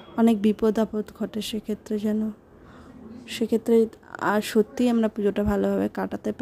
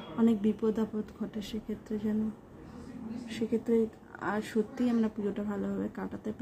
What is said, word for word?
অনেক বিপদ আপদ ঘটে, সেক্ষেত্রে যেন সেক্ষেত্রে আর সত্যিই আমরা পুজোটা ভালোভাবে কাটাতে পারি।